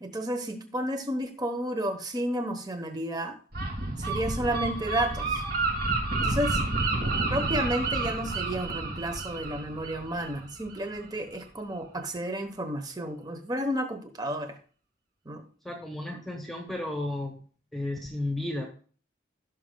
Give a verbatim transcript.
Entonces, si tú pones un disco duro sin emocionalidad, sería solamente datos. Entonces, propiamente ya no sería un reemplazo de la memoria humana, simplemente es como acceder a información, como si fueras una computadora, ¿no? O sea, como una extensión, pero eh, sin vida.